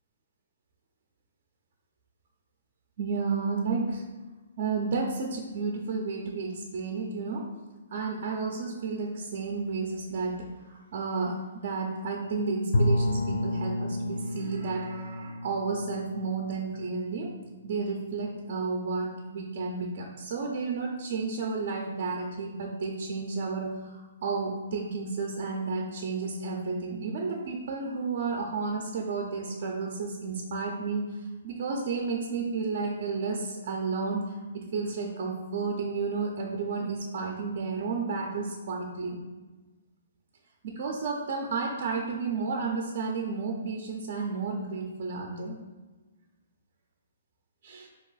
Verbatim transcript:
Yeah, like uh, that's such a beautiful way to be explain it, you know. And I also feel like same ways is that uh, that I think the inspirations people help us to be see that ourselves more than clearly. They reflect uh, what we can become. So they do not change our life directly, but they change our our thinkings, and that changes everything. Even the people who are honest about their struggles has inspired me because they makes me feel like a less alone. It feels like comforting, you know, everyone is fighting their own battles quietly. Because of them, I try to be more understanding, more patient, and more grateful out there.